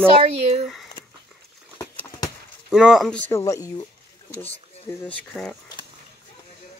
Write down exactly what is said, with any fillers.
No. Are you? You know what? I'm just gonna let you just do this crap.